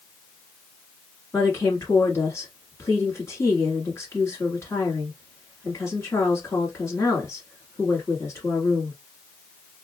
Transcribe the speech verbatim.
Mother came toward us, pleading fatigue as an excuse for retiring, and Cousin Charles called Cousin Alice, who went with us to our room.